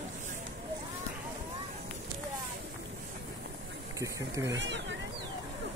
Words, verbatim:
Qué gente es.